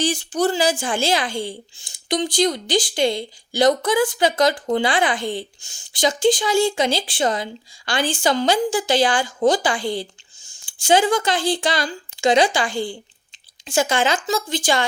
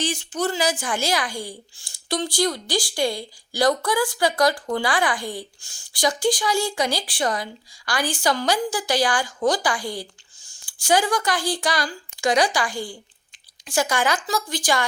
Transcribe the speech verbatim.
वीस पूर्ण झाले आहे. तुमची उद्दिष्टे लवकरच प्रकट होणार आहेत. शक्तिशाली कनेक्शन आणि संबंध तयार होत आहेत. सर्व काही काम करत आहे. सकारात्मक विचार